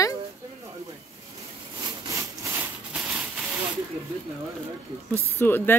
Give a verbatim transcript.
والسوق ده